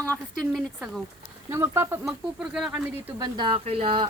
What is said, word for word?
Mga fifteen minutes ago. Na magpapa magpupurga na kami dito banda kila